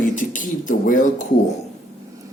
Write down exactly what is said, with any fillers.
to keep the whale cool.